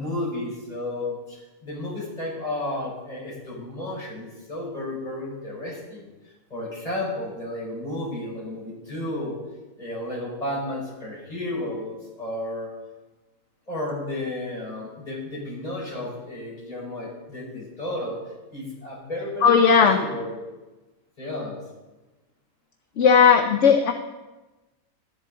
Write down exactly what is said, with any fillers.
movies. So the movies type of uh, stop motion is so very very interesting. For example, the Lego Movie, Lego Movie Two, uh, Lego Batman Superheroes, or or the uh, the, the Pinocho of uh, Guillermo del, del Toro is a very very Oh yeah, incredible films. yeah. The